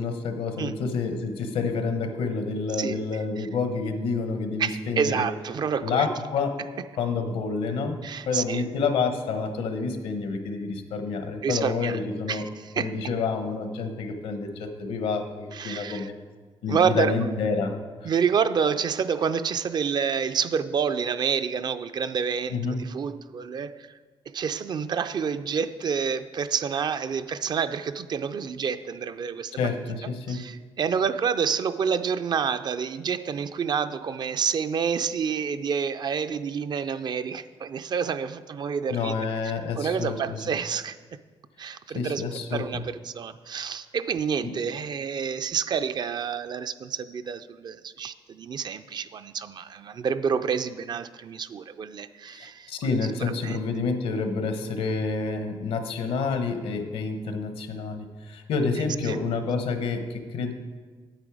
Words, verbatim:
Nostra cosa, non Mh. so se se ti stai riferendo a quello del Sì. del dei cuochi che dicono che devi Esatto, spegnere proprio a quello. l'acqua quando bolle, no, poi dopo Sì. metti la pasta, ma tu la devi spegnere perché devi risparmiare. Poi dopo magari ci Risparmiare. sono, come dicevamo, no, gente che prende il jet privato, che inquina come l'I Ma guarda, l'Italia intera. mi ricordo c'è stato quando c'è stato il il Super Bowl in America, no, quel grande evento di Mh-mh. football, eh, e c'è stato un traffico di jet persona ehm, personale, perché tutti hanno preso il jet per andare a vedere questa Certo, sì, partita, sì. e hanno calcolato che solo quella giornata de i jet hanno inquinato come sei mesi di ae aerei di linea in America. Quindi 'sta cosa mi ha fatto morire da No, ridere. è è Una cosa assurdo, sì. pazzesca per Sì, sì, trasportare una assurdo. persona. E quindi niente, ehm, si scarica la responsabilità sul sui cittadini semplici quando insomma andrebbero presi ben altre misure, quelle Sì, quelle nel senso i sicuramente. provvedimenti dovrebbero essere nazionali e e internazionali. Io ad Eh esempio sì. una cosa che che cre